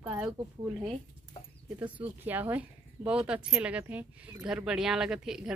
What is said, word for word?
काहे को फूल है, ये तो सूख गया है। बहुत अच्छे लगत हैं, घर बढ़िया लगत है। घर